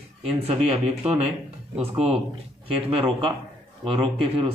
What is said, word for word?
इन सभी अभियुक्तों ने उसको खेत में रोका और रोक के फिर